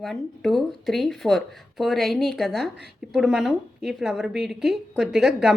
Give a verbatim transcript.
One two three four four అయినాయి కదా. ఇప్పుడు మనం ఈ ఫ్లవర్ బీడ్కి కొద్దిగా గమ్